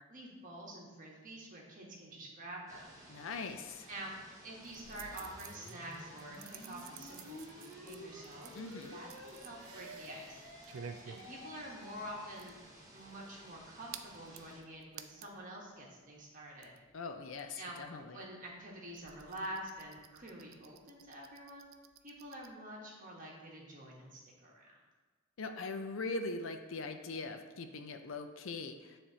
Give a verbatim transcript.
leave bowls and frisbees where kids can just grab them. Nice. Now, if you start offering snacks or kick off with simple behave yourself, Mm-hmm. that can help break the ice. 그래. And people are more often much more comfortable joining in when someone else gets things started. Oh, yes, Now, definitely. when activities are relaxed and clearly open to everyone, people are much more likely to join and stick around. You know, I really like the idea of keeping it low key.